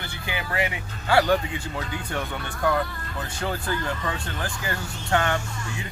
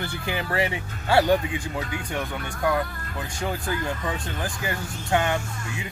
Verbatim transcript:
As you can, Brandon, I'd love to get you more details on this car or to show it to you in person. Let's schedule some time for you to